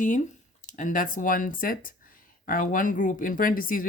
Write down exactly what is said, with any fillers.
and that's one set or one group in parentheses.